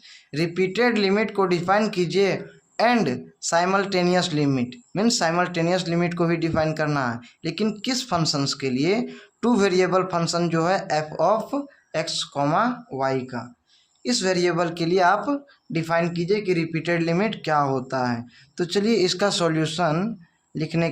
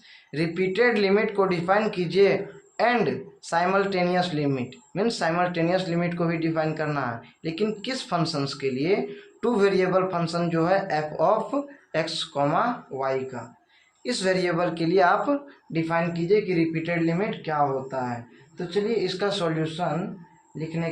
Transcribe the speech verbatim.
Repeated limit को define कीजिए and simultaneous limit, means simultaneous limit को भी डिफाइन करना है, लेकिन किस फंक्शंस के लिए, टू वेरिएबल फंक्शन जो है F of x comma Y का, इस वेरिएबल के लिए आप डिफाइन कीजिए कि रिपीटेड लिमिट क्या होता है। तो चलिए इसका सॉल्यूशन लिखने